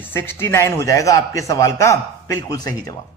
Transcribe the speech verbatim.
Sixty nine हो जाएगा आपके सवाल का बिल्कुल सही जवाब।